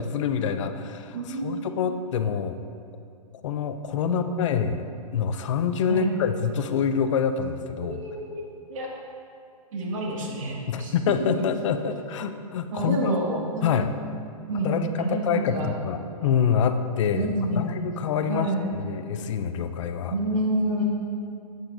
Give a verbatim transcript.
するみたいな、そういうところってもう、このコロナ前のさんじゅうねんぐらいずっとそういう業界だったんですけど、いや、今もですね。あ、でこの、も、はい、うん、働き方改革とか、なんか、うん、あって、まあ、だいぶ変わりましたはい。ね、エスイー の業界は。うーん。